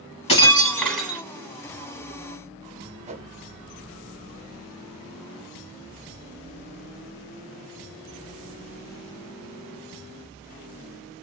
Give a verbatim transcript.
(no speech)